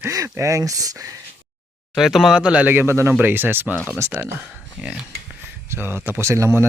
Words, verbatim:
Thanks. So ito mga to, lalagyan pa to ng braces mga kamastana. Yan. So tapusin lang muna